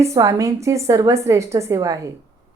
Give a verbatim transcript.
स्वामींची सर्वश्रेष्ठ सेवा आहे.